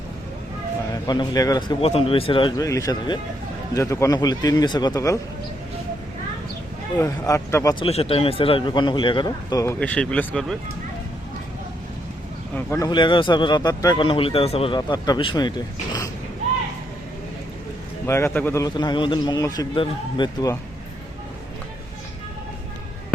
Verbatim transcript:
কর্ণফুলী এগারো আজকে প্রথম ডুবে ছেড়ে আসবে ইলিশা থেকে, যেহেতু কর্ণফুলী তিন গেছে গতকাল আটটা পাঁচচল্লিশের টাইমে ছেড়ে আসবে কর্ণফুলী এগারো, তো এসেই প্লেস করবে। কর্ণফুলী এগারো সার্ভে রাত আটটায়, কর্ণফুলী তেরো সার্ভে রাত আটটা বিশ মিনিটে। ভাইগা থাকবে দৌলতখান হাকিমউদ্দিন মঙ্গল শিকদার বেতুয়া।